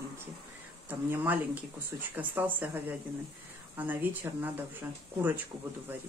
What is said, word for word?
Там мне маленький кусочек остался говядины, а на вечер надо уже курочку буду варить.